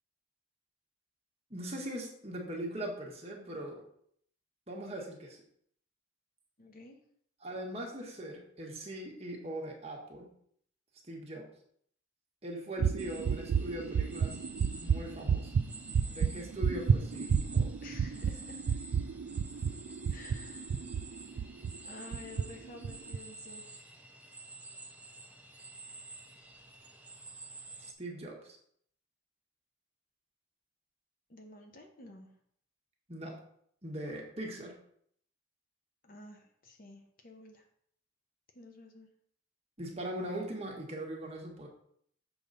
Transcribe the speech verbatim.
No sé si es de película per se, pero vamos a decir que sí. Ok. Además de ser el C E O de Apple, Steve Jobs, él fue el C E O de un estudio de películas muy famoso. ¿De qué estudio fue C E O? A ver, déjame pienso. Steve Jobs. ¿De Mountain? No. No, de Pixar. Ah, sí, qué bola. Tienes razón. Dispara una última y creo que con eso puedo.